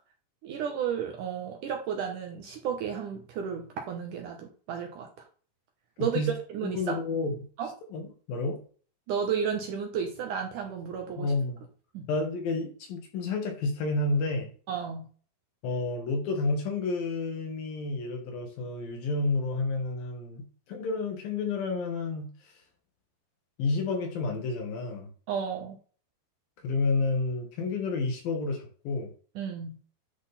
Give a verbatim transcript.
일억을 어 일억보다는 십억에 한 표를 버는 게 나도 맞을 것 같아. 그 너도 이런 비슷한 질문 있어? 돈으로 어? 어 뭐라고? 너도 이런 질문 또 있어? 나한테 한번 물어보고 싶은 거. 어. 응. 나 이게 지금 좀 살짝 비슷하긴 한데 어. 어 로또 당첨금이 예를 들어서 요즘으로 하면은 한 평균 평균으로 하면은 이십억이 좀 안 되잖아. 어. 그러면은 평균으로 이십억으로 잡고 음.